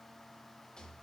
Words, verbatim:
(no speech)